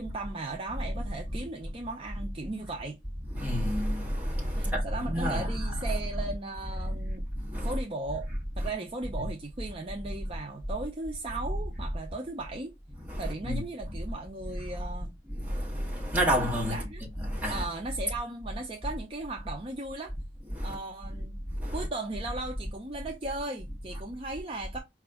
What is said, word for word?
trung tâm mà ở đó mà em có thể kiếm được những cái món ăn kiểu như vậy. Ừ. Sau đó mình có thể đi xe lên uh, phố đi bộ. Thật ra thì phố đi bộ thì chị khuyên là nên đi vào tối thứ sáu hoặc là tối thứ bảy. Thời điểm nó giống như là kiểu mọi người uh, nó đông hơn là à. uh, nó sẽ đông và nó sẽ có những cái hoạt động nó vui lắm. Uh, cuối tuần thì lâu lâu chị cũng lên đó chơi, chị cũng thấy là có